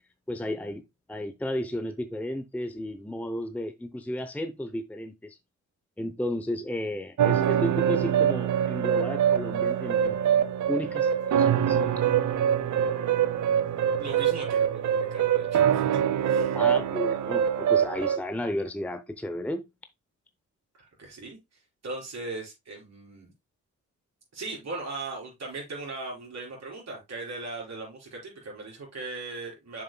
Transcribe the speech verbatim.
pues hay, hay, hay tradiciones diferentes y modos de, inclusive acentos diferentes. Entonces, eh, es, es muy difícil como englobar a Colombia en, en únicas personas. Lo mismo que República, de hecho. Ah, bueno, pues ahí está en la diversidad, qué chévere. Claro que sí. Entonces, eh, sí, bueno, uh, también tengo una, la misma pregunta, que hay de la, de la música típica. Me dijo que me